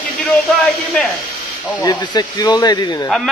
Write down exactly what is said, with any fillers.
sekiz yıl oldu Edilme. yedi sekiz yıl oldu Edilme.